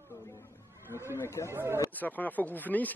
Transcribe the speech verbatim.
C'est la première fois que vous venez ici ?